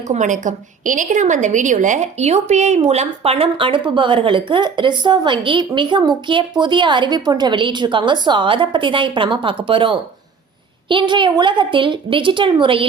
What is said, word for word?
வணக்கம். இன்னைக்கு நம்ம இந்த வீடியோல யூபிஐ மூலம் பணம் அனுப்புபவர்களுக்கு ரிசர்வ் வங்கி மிக முக்கிய புதிய அறிவிப்பொன்றை வெளியிட்டிருக்காங்க. ஸோ அதை பற்றி தான் இப்போ நம்ம பார்க்க போகிறோம். இன்றைய உலகத்தில் டிஜிட்டல் முறையில்